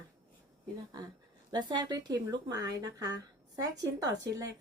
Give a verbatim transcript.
นี่นะคะและแทรกด้วยทิมลูกไม้นะคะแทรกชิ้นต่อชิ้นเลย